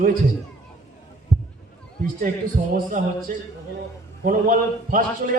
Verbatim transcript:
রয়েছে পিচটা একটু সমস্যা হচ্ছে, কোনো বল ফার্স্ট চলে